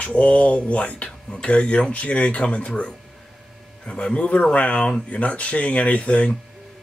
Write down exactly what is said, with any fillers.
It's all light, okay? You don't see anything coming through. And if I move it around, you're not seeing anything.